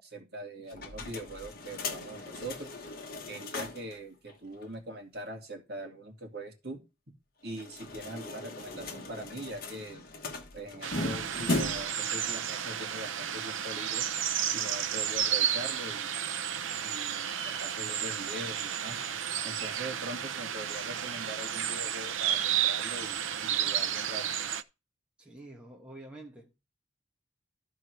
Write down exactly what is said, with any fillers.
acerca de algunos videojuegos que jugamos nosotros. Quería que, que tú me comentaras acerca de algunos que juegues tú y si tienes alguna recomendación para mí, ya que pues, en estos últimos meses tengo bastante tiempo libre y no he podido aprovecharlo y, y me paso viendo videos y demás. Entonces de pronto se me podría recomendar algún videojuego para comprarlo y, y jugarlo un rato. Sí, o- obviamente.